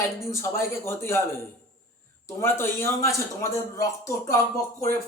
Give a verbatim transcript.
একদিন সবাইকে হতেই হবে। তোমরা তো ইয়ং আছো, তোমাদের রক্ত টক বক করে